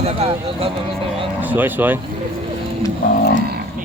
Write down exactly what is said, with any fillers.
สวยสวยมี